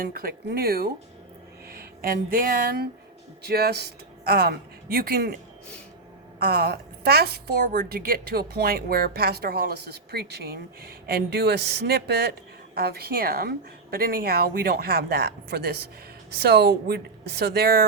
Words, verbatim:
and click new, and then just um, you can uh, fast forward to get to a point where Pastor Hollis is preaching and do a snippet of him, but anyhow we don't have that for this, so we so there